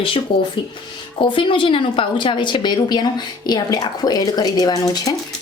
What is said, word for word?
લઈશું કોફી. કોફીનું જે નાનું પાઉચ આવે છે બે રૂપિયાનું એ આપણે આખું એડ કરી દેવાનું છે.